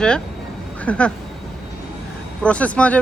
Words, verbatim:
છે પ્રોસેસમાં છે